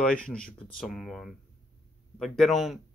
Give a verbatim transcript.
relationship with someone, like they don't